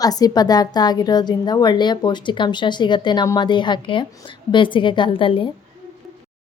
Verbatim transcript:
ಹಸಿ ಪದಾರ್ಥ ಆಗಿರೋದ್ರಿಂದ ಒಳ್ಳೆಯ ಪೌಷ್ಟಿಕಾಂಶ ಸಿಗುತ್ತೆ ನಮ್ಮ ದೇಹಕ್ಕೆ ಬೇಸಿಗೆಗಾಲದಲ್ಲಿ.